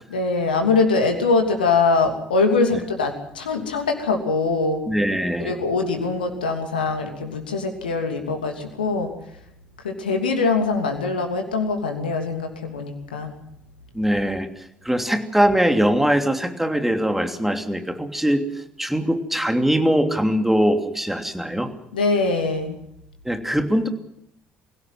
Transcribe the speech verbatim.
네. 아무래도 에드워드가 얼굴색도 나 참 창백하고 네. 그리고 옷 입은 것도 항상 이렇게 무채색 계열로 입어 가지고 그 대비를 항상 만들려고 했던 것 같네요, 생각해 보니까. 네. 그런 색감의 영화에서 색감에 대해서 말씀하시니까 혹시 중국 장이모 감독 혹시 아시나요? 네. 네, 그분도